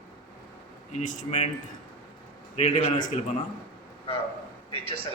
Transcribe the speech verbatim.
Instrument real time అనాలిసిస్కి వెళ్ళిపోనా?